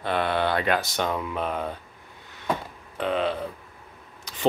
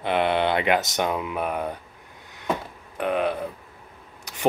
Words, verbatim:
Uh, I got some uh, uh,